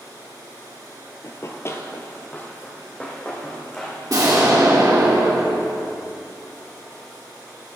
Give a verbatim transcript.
(no speech)